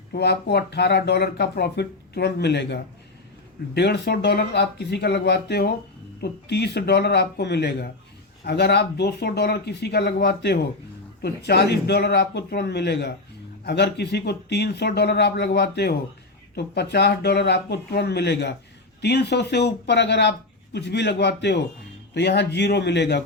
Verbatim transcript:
तो आपको अट्ठारह डॉलर का प्रॉफिट तुरंत मिलेगा। डेढ़ सौ डॉलर आप किसी का लगवाते हो तो तीस डॉलर आपको मिलेगा। अगर आप दो सौ डॉलर किसी का लगवाते हो तो चालीस डॉलर आपको तुरंत मिलेगा। अगर किसी को तीन सौ डॉलर आप लगवाते हो तो पचास डॉलर आपको तुरंत मिलेगा। तीन सौ से ऊपर अगर आप कुछ भी लगवाते हो तो यहाँ जीरो मिलेगा।